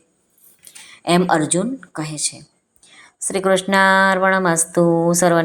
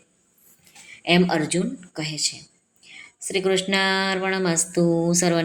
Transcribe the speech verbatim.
એમ અર્જુન કહે છે. શ્રી કૃષ્ણાર્પણમસ્તુ. સર્વ